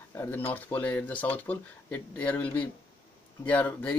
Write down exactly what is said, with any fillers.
at the north pole and the south pole. It there will be they are very